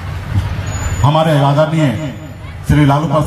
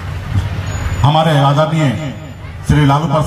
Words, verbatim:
हमारे आदरणीय श्री लालू